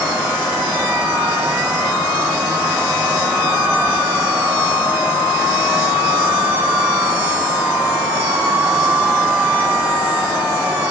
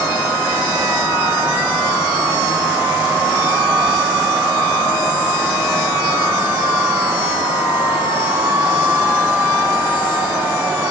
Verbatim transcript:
(no speech)